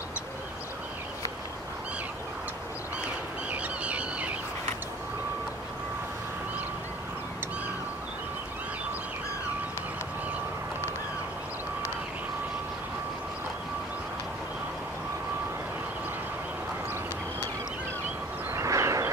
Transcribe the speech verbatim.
(no speech)